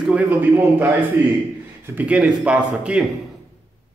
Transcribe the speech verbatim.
que eu resolvi montar esse, esse pequeno espaço aqui